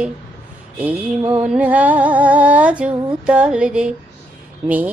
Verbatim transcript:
এই মন আজ উতল রে।